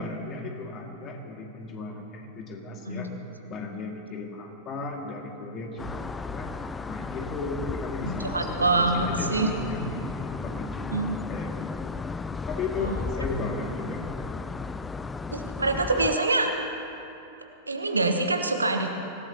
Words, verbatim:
barangnya itu ada, dari penjualannya itu jelas ya, barangnya yang dikirim apa, dari kurir juga ada. Nah itu, jadi kami bisa langsung matching aja dengan yang pertanyaan kayak gitu. Tapi itu sering banget juga. Mereka tuh biasanya ini gak sih kan suka